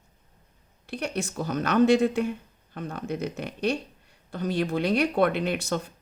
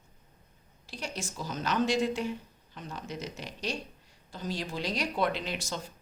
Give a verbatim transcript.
ठीक है, इसको हम नाम दे देते हैं, हम नाम दे देते हैं ए। तो हम ये बोलेंगे कोऑर्डिनेट्स ऑफ